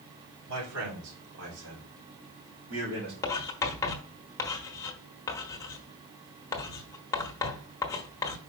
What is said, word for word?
My friends, I said, we are in a...